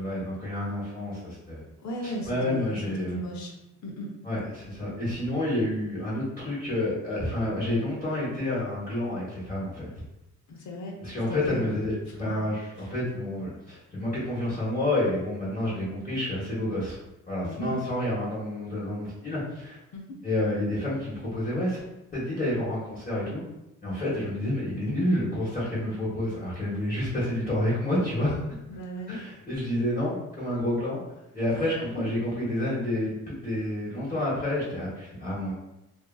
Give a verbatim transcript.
Ouais, donc quand il y a un enfant, ça se fait. Ouais, ouais, Ouais, ouais, moi c'était j'ai c'était moche. Mmh mh. ouais, c'est ça. Et sinon, il y a eu un autre truc, heu, heu, enfin, j'ai longtemps été un gland avec les femmes, en fait. C'est vrai? Parce qu'en fait, elles C'est-à-dire? me faisaient ben, j en fait, bon, heu, j'ai manqué de confiance en moi et bon, maintenant je l'ai compris, je suis assez beau gosse. Voilà, Mmh sans mh. sans rien, hein, dans mon dans mon style Mmh mh. et heu, il y a des femmes qui me proposaient: «Ouais, ça te dit d'aller voir un concert et tout?» Et en fait, je me disais: «Mais il est nul le concert qu'elle me propose», alors qu'elle voulait juste passer du temps avec moi, tu vois? Bah, ouais. Et je disais: «Non», comme un gros gland et après je comprends j'ai compris des années des p des longtemps après, j'étais: «Ah pu ah mon»